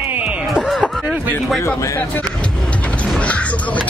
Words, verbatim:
When you wake up with that too.